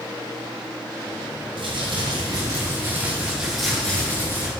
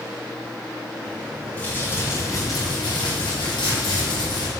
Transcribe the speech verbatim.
(no speech)